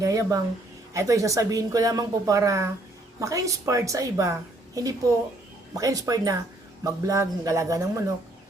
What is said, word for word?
yayabang. Ito, isasabihin ko lamang po para maka-inspired sa iba. Hindi po maka-inspired na mag-vlog, mag-alaga ng manok.